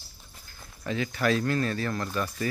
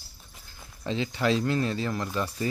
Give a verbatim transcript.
ਅਜੇ ਅਠਾਈ ਮਹੀਨੇ ਦੀ ਉਮਰ ਦੱਸਦੇ।